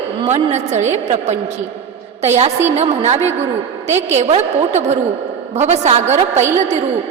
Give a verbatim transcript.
मन न चळे प्रपंची. तयासी न म्हणावे गुरु, ते केवळ पोट भरू. भवसागर पैल तिरू,